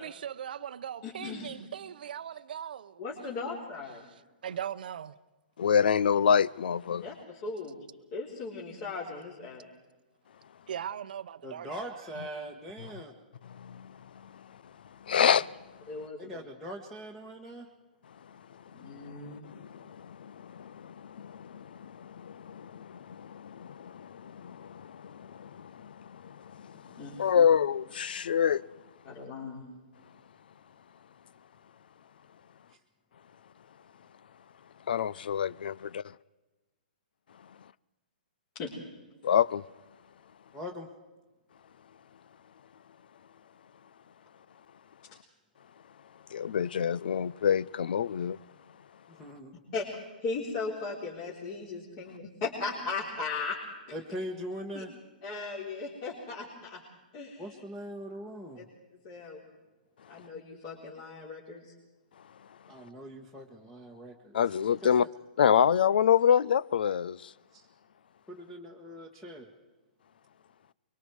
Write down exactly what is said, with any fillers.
Sugar, I want to go. Ping me, ping me, I want to go. What's the dark side? I don't know. Where it ain't no light, motherfucker. That's the fool. It's too many sides on this app. Yeah, I don't know about the, the dark, dark side. side. Damn. They got the dark side on right now? Mm. Mm-hmm. Oh, shit. I don't know. I don't feel like being productive. Welcome. Welcome. Your bitch ass won't pay to come over here. Mm-hmm. He's so fucking messy. He just pinged me. They pinged you in there? Oh, yeah. What's the name of the room? It's, uh, I know you fucking lying records. I know you fucking lying records. I just looked at my... Damn, all y'all went over there? Y'all ass. Put it in the uh, chat.